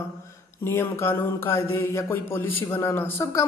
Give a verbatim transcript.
नियम कानून कायदे या कोई पॉलिसी बनाना, सबका